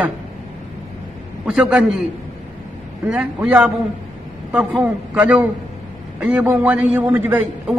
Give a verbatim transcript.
usul kanji, ne, uyabung, tabkhung, kalu, ayibung wan, ayibung majibai.